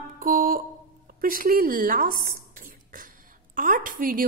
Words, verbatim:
आपको पिछली लास्ट आठ वीडियो